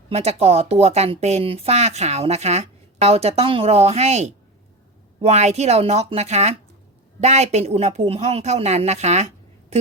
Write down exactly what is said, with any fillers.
มันจะก่อตัวกันเป็นฝ้าขาวนะคะเราจะต้องรอให้ไวน์ที่เราน็อกนะคะได้เป็นอุณหภูมิห้องเท่านั้นนะคะ